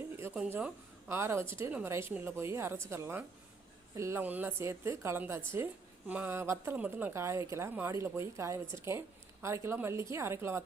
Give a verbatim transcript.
இதை கொஞ்சம் ஆற வச்சுட்டு நம்ம ரைஸ் மில்லில் போய் அரைச்சிக்கலாம். எல்லாம் ஒன்றா சேர்த்து கலந்தாச்சு. மா வத்தலை மட்டும் நான் காய வைக்கல, மாடியில் போய் காய வச்சுருக்கேன். அரை கிலோ மல்லிக்கு அரை கிலோ வத்தல்